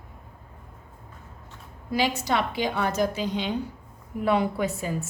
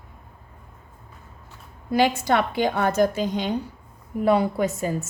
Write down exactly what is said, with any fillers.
Next आपके आ जाते हैं लॉन्ग क्वेश्चंस।